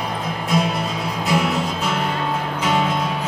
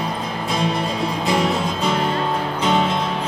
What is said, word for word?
(no speech)